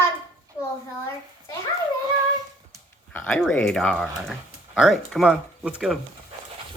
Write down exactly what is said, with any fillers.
Little feller. Say hi, Radar. Hi, Radar. All right, come on. Let's go.